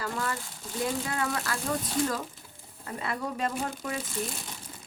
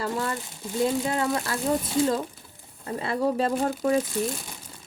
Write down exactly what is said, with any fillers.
আমার ব্লেন্ডার আমার আগেও ছিল, আমি আগেও ব্যবহার করেছি,